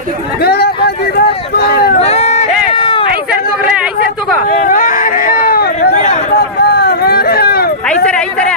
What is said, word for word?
ऐसे तुक रहे ऐसे तुक ऐसे ऐसे